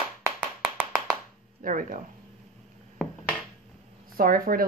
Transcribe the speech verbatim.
There we go. Sorry for the